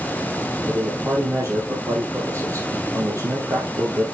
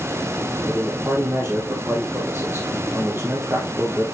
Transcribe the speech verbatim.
within a party measure for party purposes, on which no practical good